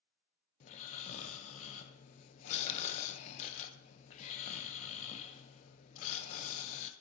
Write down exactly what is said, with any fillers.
(no speech)